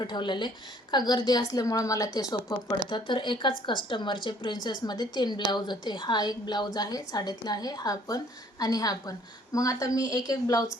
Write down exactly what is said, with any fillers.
ठेवलेले का गर्दी असल्यामुळे मला ते सोपं पडतं। तर एकाच कस्टमरचे प्रिन्सेसमध्ये तीन ब्लाऊज होते। हा एक ब्लाऊज आहे साडीतला आहे, हा पण आणि हा पण। मग आता मी एक एक ब्लाऊज